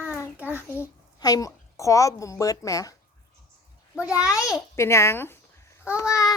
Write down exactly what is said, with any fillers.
จะให้ให้ขอเบิดแหมบ่ได้เป็นยังเพราะว่า